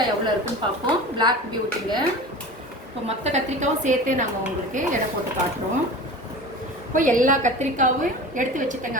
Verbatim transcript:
எவ்வளோ இருக்குன்னு பார்ப்போம். பிளாக் பியூட்டிங்க. இப்போ மொத்த கத்திரிக்காவும் சேர்த்தே நாங்கள் உங்களுக்கு எடை போட்டு காட்டுறோம். இப்போ எல்லா கத்திரிக்காவும் எடுத்து வச்சுட்டேங்க